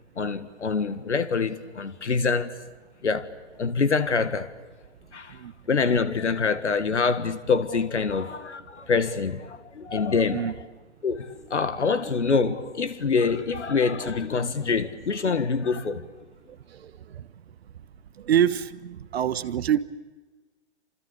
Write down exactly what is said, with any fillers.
on on what do I call it, unpleasant, yeah, unpleasant character. When I mean unpleasant character, you have this toxic kind of person in them. So, uh, I want to know if we are if we are to be considerate, which one would you go for? If I was to be considered